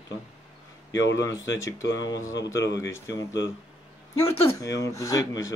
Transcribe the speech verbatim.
Yavruların üstüne çıktı. Ondan sonra bu tarafa geçti. Yumurtladı. Yumurtladı. Yumurtlayacakmış.